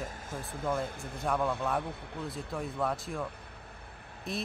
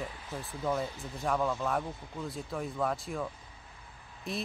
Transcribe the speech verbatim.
koje su dole zadržavala vlagu, kukuruz je to izvlačio